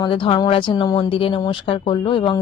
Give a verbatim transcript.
আমাদের ধর্মরাজের মন্দিরে নমস্কার করলো এবং